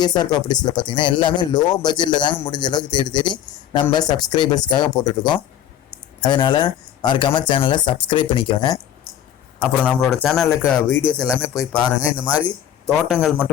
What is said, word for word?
PSR ப்ராப்பர்ட்டிஸில் பார்த்தீங்கன்னா எல்லாமே low பட்ஜெட்டில் தாங்க முடிஞ்ச அளவுக்கு தேடி தேடி நம்ம சப்ஸ்கிரைபர்ஸ்க்காக போட்டுட்ருக்கோம். அதனால் மறக்காமல் சேனலை சப்ஸ்கிரைப் பண்ணிக்கோங்க. அப்புறம் நம்மளோட சேனலில் இருக்க வீடியோஸ் எல்லாமே போய் பாருங்கள். இந்த மாதிரி தோட்டங்கள் மட்டும்